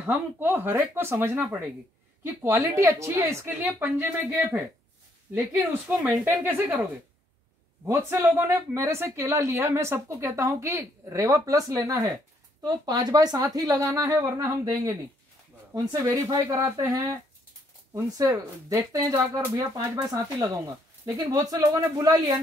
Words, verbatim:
हमको हरेक को समझना पड़ेगी कि क्वालिटी अच्छी है, इसके लिए पंजे में गैप है, लेकिन उसको मेंटेन कैसे करोगे। बहुत से लोगों ने मेरे से केला लिया, मैं सबको कहता हूं कि रेवा प्लस लेना है तो पांच बाय सात ही लगाना है, वरना हम देंगे नहीं। उनसे वेरीफाई कराते हैं, उनसे देखते हैं जाकर, भैया पांच बाय सात ही लगाऊंगा। लेकिन बहुत से लोगों ने बुला लिया